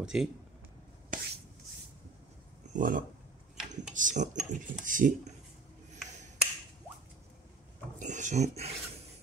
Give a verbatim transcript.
Voilà, ça, ici.